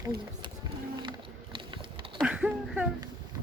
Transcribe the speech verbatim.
Oh,